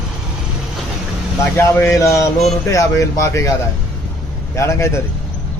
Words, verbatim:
నాకు యాభై వేల లోన్ ఉంటే యాభై వేలు మాఫీ కాదా? ఏడంగా అవుతుంది.